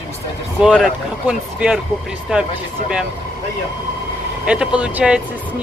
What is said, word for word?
Город, как он сверху, представьте себе. Это получается снег.